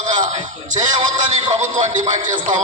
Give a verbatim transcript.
చేయవద్దని ప్రభుత్వం డిమాండ్ చేస్తా